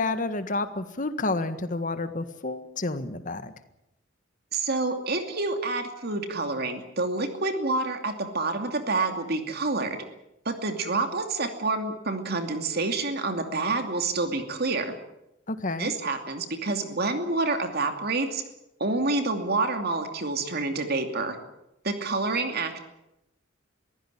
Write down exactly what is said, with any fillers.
added a drop of food coloring to the water before sealing the bag? So, if you add food coloring, the liquid water at the bottom of the bag will be colored, but the droplets that form from condensation on the bag will still be clear. Okay. This happens because when water evaporates, only the water molecules turn into vapor. The coloring acts